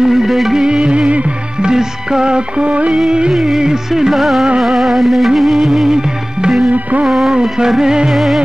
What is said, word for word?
जिंदगी जिसका कोई सिला नहीं, दिल को फरेब